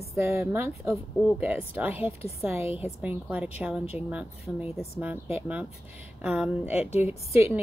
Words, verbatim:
The month of August, I have to say, has been quite a challenging month for me this month, that month. Um, it do, certainly